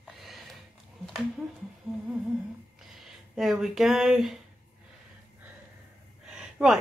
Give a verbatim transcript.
There we go. Right,